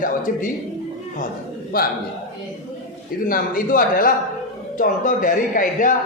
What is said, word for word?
tidak wajib dihafal. Paham ya? Itu nam itu adalah contoh dari kaidah